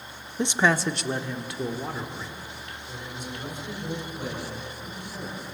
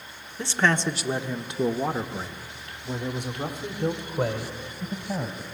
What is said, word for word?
This passage led him to a water brink, where there was a roughly built quay with a carriage.